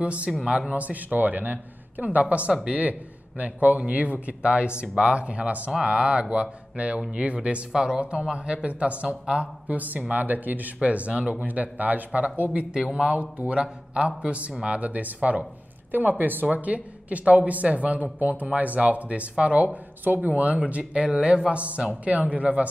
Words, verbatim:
aproximar da nossa história, né? Que não dá para saber, né, qual o nível que está esse barco em relação à água, né, o nível desse farol. Então, uma representação aproximada aqui, desprezando alguns detalhes para obter uma altura aproximada desse farol. Tem uma pessoa aqui que está observando um ponto mais alto desse farol sob um ângulo de elevação. Que é ângulo de elevação?